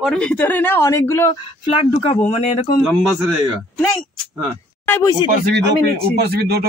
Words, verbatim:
ওর ভিতরে না অনেকগুলো ফ্ল্যাগ ঢুকাবো, মানে এরকম লম্বা সে रहेगा नहीं ऊपर से भी दो ऊपर से भी दो